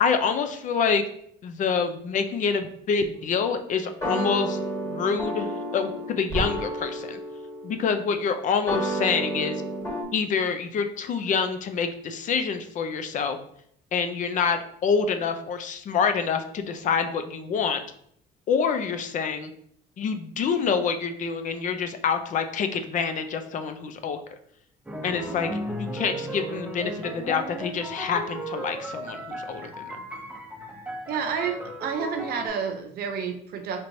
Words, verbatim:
I almost feel like the making it a big deal is almost rude uh, to the younger person because what you're almost saying is either you're too young to make decisions for yourself and you're not old enough or smart enough to decide what you want, or you're saying you do know what you're doing and you're just out to like take advantage of someone who's older. And it's like you can't just give them the benefit of the doubt that they just happen to like someone who's older than them. Yeah, I've I haven't had a very productive